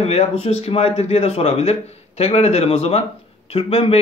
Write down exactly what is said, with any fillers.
veya bu söz kime aittir diye de sorabilir. Tekrar edelim o zaman. Türkmen Bey